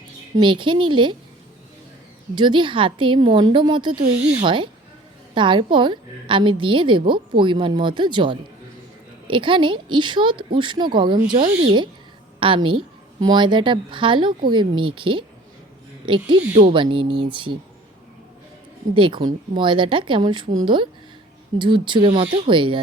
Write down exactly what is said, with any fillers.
মেখে নিলে যদি হাতে মণ্ড মতো তৈরি হয়, তারপর আমি দিয়ে দেব পরিমাণ মতো জল। এখানে ঈষৎ উষ্ণ গরম জল দিয়ে আমি ময়দাটা ভালো করে মেখে একটি ডো বানিয়ে নিয়েছি। দেখুন ময়দাটা কেমন সুন্দর ঝুরঝুরে মতো হয়ে যাচ্ছে।